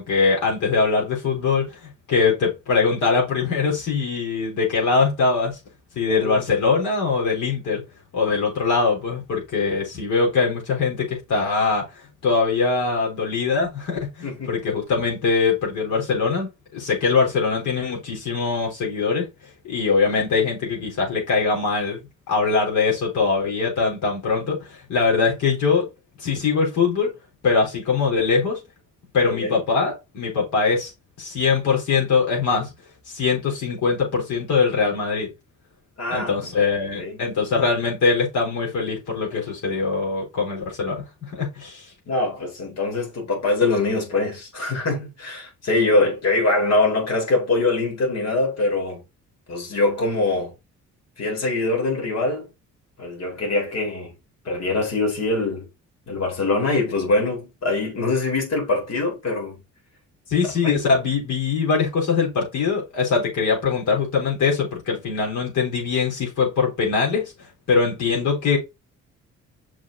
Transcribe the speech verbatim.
que antes de hablar de fútbol, que te preguntara primero si de qué lado estabas, si del Barcelona o del Inter, o del otro lado, pues, porque sí veo que hay mucha gente que está todavía dolida, porque justamente perdió el Barcelona. Sé que el Barcelona tiene muchísimos seguidores y obviamente hay gente que quizás le caiga mal hablar de eso todavía tan, tan pronto. La verdad es que yo sí sigo el fútbol, pero así como de lejos. Pero mi Ok. papá, mi papá es cien por ciento, es más, ciento cincuenta por ciento del Real Madrid. Ah, ok. Entonces, entonces realmente él está muy feliz por lo que sucedió con el Barcelona. No, pues entonces tu papá es de los míos, pues. Sí, yo, yo igual, no, no creas que apoyo al Inter ni nada, pero pues yo como fiel seguidor del rival, pues yo quería que perdiera sí o sí el, el Barcelona y pues bueno, ahí no sé si viste el partido, pero Sí, sí, o ay, sea, vi, vi varias cosas del partido. O sea, te quería preguntar justamente eso, porque al final no entendí bien si fue por penales, pero entiendo que